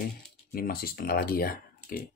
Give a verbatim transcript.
ini masih setengah lagi ya. Oke.